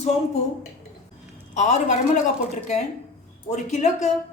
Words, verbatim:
சோம்பு ஆறு வரமிளகாய் போட்டிருக்கேன். ஒரு கிலோக்கு